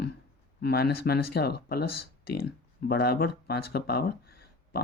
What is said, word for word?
minus minus क्या होगा plus तीन बराबर पाँच का पावर